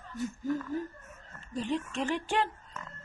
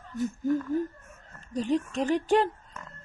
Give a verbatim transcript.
Galit, galit yan.